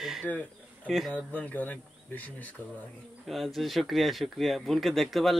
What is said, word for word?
একটু আপনার বোনকে অনেক বেশি মিস করবো আগে। আচ্ছা শুক্রিয়া শুক্রিয়া, বোনকে দেখতে পারলে